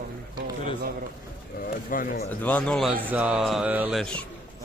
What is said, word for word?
dva nula za Leš.